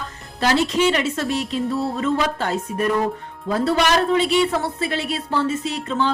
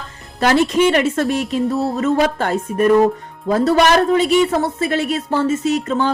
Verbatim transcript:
ತನಿಖೆ ನಡೆಸಬೇಕೆಂದು ಅವರು ಒತ್ತಾಯಿಸಿದರು. ಒಂದು ವಾರದೊಳಗೆ ಸಮಸ್ಯೆಗಳಿಗೆ ಸ್ಪಂದಿಸಿ ಕ್ರಮ